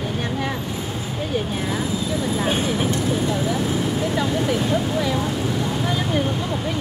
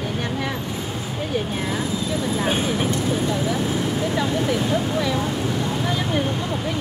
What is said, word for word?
Nhanh ha. Cái về nhà cái mình làm gì nó cũng từ từ đó. Cái trong cái tiềm thức của em á, nó giống như nó có một cái